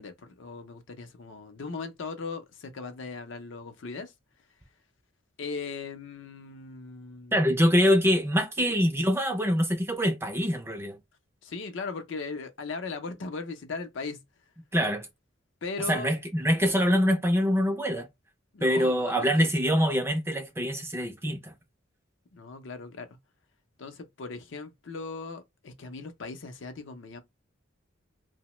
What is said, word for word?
de, o me gustaría ser como de un momento a otro ser capaz de hablarlo con fluidez. Eh, Claro, yo creo que más que el idioma, bueno, uno se fija por el país en realidad. sí, claro, porque le, le abre la puerta a poder visitar el país. Claro. O sea, no es Pero, que, no es que solo hablando un español uno no pueda, no, pero no, hablando ese idioma, obviamente la experiencia será distinta. no, claro, claro. Entonces, por ejemplo, es que a mí los países asiáticos me llaman